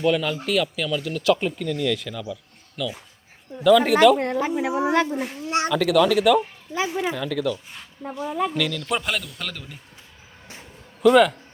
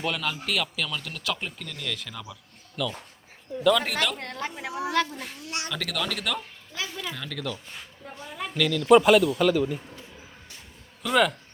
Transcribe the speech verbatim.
বলেন আন্টি আপনি আমার জন্য চকলেট কিনে নিয়ে আসেন আবার নাও দাও আন্টিকে দাও লাগবে না বলো লাগবে না আন্টিকে দাও আন্টিকে দাও লাগবে না আন্টিকে দাও না বলো লাগবে নি নি পরে ফেলে দেব ফেলে দেব নি হবে